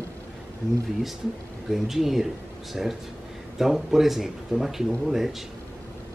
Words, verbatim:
Invisto, ganho dinheiro, certo? Então, por exemplo, estamos aqui no roulette,